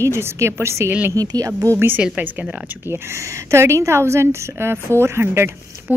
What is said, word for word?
जिसके ऊपर सेल नहीं थी, अब वो भी सेल प्राइस के अंदर आ चुकी है। Thirteen thousand four hundred